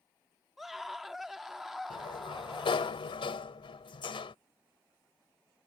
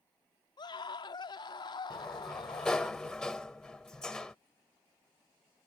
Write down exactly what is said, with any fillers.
(no speech)